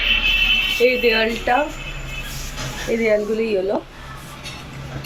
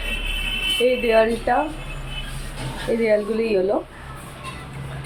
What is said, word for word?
এই দেওয়ালটা, এই দেওয়ালগুলোই হলো